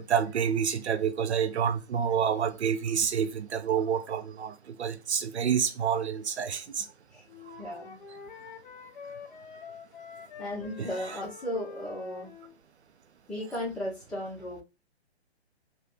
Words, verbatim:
with our babysitter because I don't know our baby is safe with the robot or not because it's very small in size. Yeah, and uh, also uh, we can't trust on robots